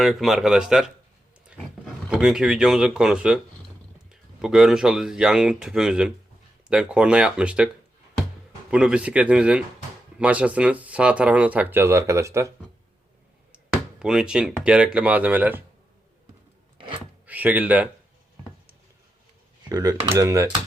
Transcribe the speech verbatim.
Selamünaleyküm arkadaşlar. Bugünkü videomuzun konusu bu görmüş olduğunuz yangın tüpümüzün den korna yapmıştık. Bunu bisikletimizin maşasının sağ tarafına takacağız arkadaşlar. Bunun için gerekli malzemeler şu şekilde, şöyle üzerinde